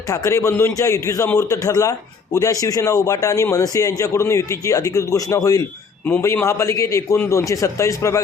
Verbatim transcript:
ठाकरे बंधूंच्या युतीचा मुहूर्त ठरला। उद्या शिवसेना, उभाटा आणि मनसे यांच्याकडून युतीची अधिकृत घोषणा होईल। मुंबई महापालिकेत एकूण दोनशे सत्तावीस प्रभाग